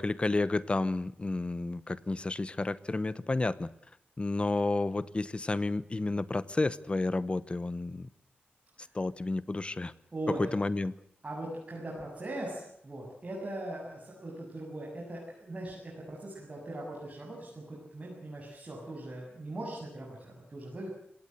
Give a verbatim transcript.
коли коллега там, м, как-то не сошлись характерами, это понятно. Но вот если сам им именно процесс твоей работы, он стал тебе не по душе в Ой. какой-то момент. А вот когда процесс, вот, это с это другое. Это, э, знаешь, это процесс, когда вот ты работаешь, работаешь, потом в какой-то момент понимаешь: всё, ты уже не можешь на этой работе работать, ты уже выгорел.